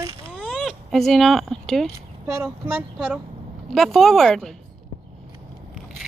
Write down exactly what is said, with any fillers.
Is he not doing? Pedal, come on, pedal. But forward. Backwards.